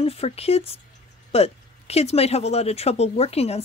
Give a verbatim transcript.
for kids, but kids might have a lot of trouble working on